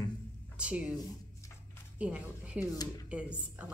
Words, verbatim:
to, you know, who is